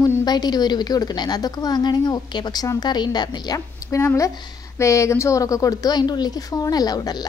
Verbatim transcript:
മുൻപായിട്ട് ഇരുപത് രൂപയ്ക്ക് കൊടുക്കണ്ടായിരുന്നു. അതൊക്കെ വാങ്ങുകയാണെങ്കിൽ ഓക്കെ, പക്ഷെ നമുക്ക് അറിയണ്ടായിരുന്നില്ല. പിന്നെ നമ്മൾ വേഗം ചോറൊക്കെ കൊടുത്തു. അതിൻ്റെ ഉള്ളിലേക്ക് ഫോൺ അലൗഡ് അല്ല.